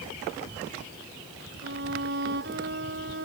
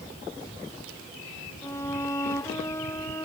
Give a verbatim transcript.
(no speech)